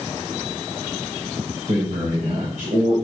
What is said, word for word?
Very much. Or